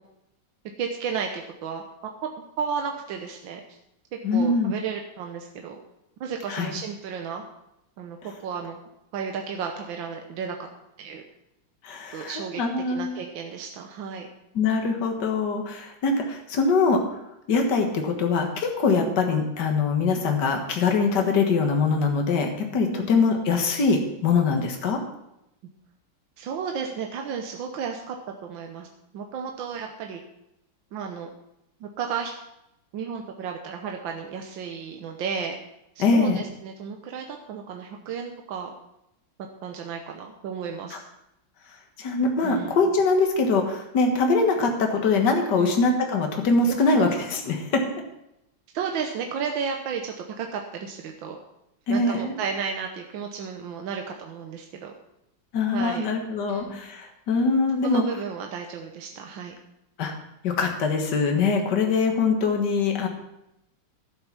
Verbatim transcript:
受け付けないということは、あ、ほ他はなくてですね、結う構食べん。れるたんですけど、なぜかそはい。のシンプルな、あの、ココアの粥だけが食べられれなかったっていう、ちょっと衝あ撃的な経あ。験でした。はい。なるほど。なんかその屋台ってことは、結構やっぱりあの、皆さんが気軽に食べれるようなものなので、やっぱりとても安いものなんですか？うん。そうですね、多分すごく安かったと思います。もともとやっぱり、ま、あの、物価がひ日本と比べたらはるかに安いので、えそうですね、え。どのくらいだったのかな、ひゃくえんとかだったんじゃないかなと思います。あ、じゃあ、なまあ、こううん。言っちゃなんですけど、ね、食べれなかったことで何かを失った感はとても少ないわけですね。そうですね、これでやっぱりちょっと高かったりすると、えなんかもったいえ。ないなっていう気持ちむもなるかと思うんですけど。はああ、い。なるほど。うん。うーん、でそこの部も分は大丈夫でした。はい。あ、良かったです。ね、これで本当に、あ